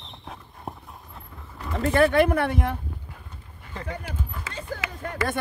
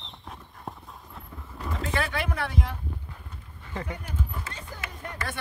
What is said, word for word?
தம்பி ட்ரை பண்ணாதீங்க.